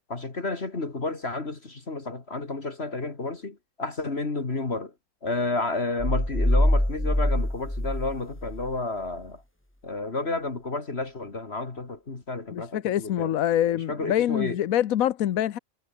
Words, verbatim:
عشان كده انا شايف ان كوبارسي عنده ستاشر سنه، بس عنده تمنتاشر سنه تقريبا. كوبارسي احسن منه بمليون بره. آه آه مارتي اللي هو مارتينيز اللي هو بيلعب جنب كوبارسي ده، اللي هو المدافع اللي هو آه اللي هو بيلعب جنب كوبارسي الاشول ده، انا عاوز تلاتة وتلاتين سنه اللي كان مش بيلعب في فاكر اتلتيكو اسمه بالباو. والله. آه، مش فاكر اسمه باين ج- ايه. بيرد مارتن باين حاجه.